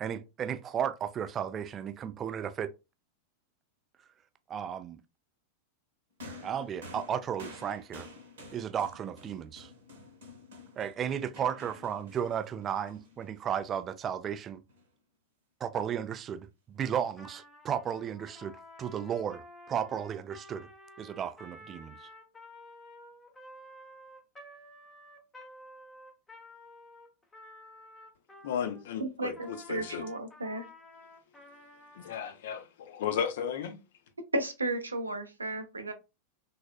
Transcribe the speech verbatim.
any any part of your salvation, any component of it? Um, I'll be utterly frank here. Is a doctrine of demons. Right. Any departure from Jonah two nine when he cries out that salvation, properly understood, belongs, properly understood, to the Lord, properly understood, is a doctrine of demons. Well, and, and like, let's face it. Yeah, yeah. What was that saying again? It's spiritual warfare for the